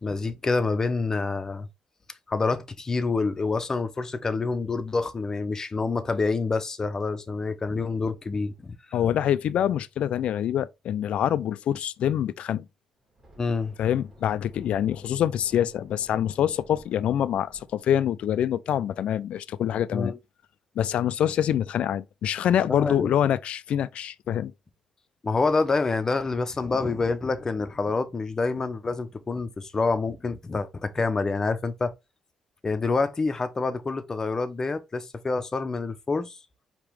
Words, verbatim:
مزيج كده ما بين آه، حضارات كتير، وال- واصلا الفرس كان ليهم دور ضخم، يعني مش ان هم تابعين بس الحضاره الاسلاميه، كان ليهم دور كبير. هو ده حقيقي. في بقى مشكله تانية غريبه، ان العرب والفرس دايما بيتخانقوا. امم. فاهم؟ بعد كده يعني خصوصا في السياسه، بس على المستوى الثقافي يعني هم مع ثقافيا وتجاريا وبتاع هم تمام، قشطه، كل حاجه تمام. بس على المستوى السياسي بنتخانق عادي، مش خناق برضو اللي هو نكش في نكش، فاهم؟ ما هو ده دايما، يعني ده اللي اصلا بقى بيبين لك ان الحضارات مش دايما لازم تكون في صراع، ممكن تتكامل. يعني عارف انت، يعني دلوقتي حتى بعد كل التغيرات ديت لسه في اثار من الفرس